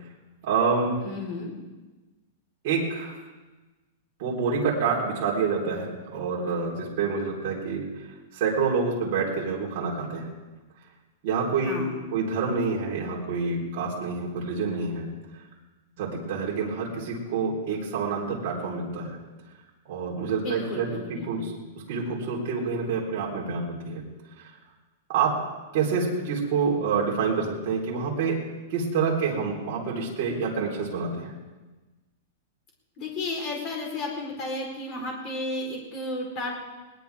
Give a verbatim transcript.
अम, हुँ, हुँ। एक वो बोरी का टाट बिछा दिया जाता है और जिस पे मुझे लगता है कि सैकड़ों लोग उस पे बैठ के जो है वो खाना खाते हैं। यहाँ कोई हाँ। कोई धर्म नहीं है, यहाँ कोई कास्ट नहीं है, कोई रिलिजन नहीं है, ऐसा दिखता है लेकिन हर किसी को एक समानांतर प्लेटफ़ॉर्म मिलता है और मुझे लगता है कि बिल्कुल, शायद उसकी बिल्कुल। खूबस उसकी जो खूबसूरती है वो कहीं न कहीं अपने आप में बयान होती है। आप कैसे इस चीज़ को अ, डिफ़ाइन कर सकते हैं कि वहाँ पे किस तरह के हम वहाँ पे रिश्ते या कनेक्शंस बनाते हैं? देखिए, ऐसा जैसे आपने बताया कि वहाँ पे एक टाट